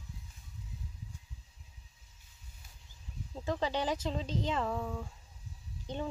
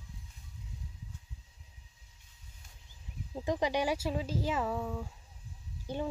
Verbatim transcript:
tôi có đây là chú lụi đi à.